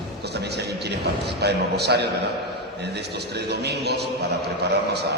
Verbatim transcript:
Entonces también si alguien quiere participar en los rosarios, ¿verdad? De estos tres domingos para prepararnos a,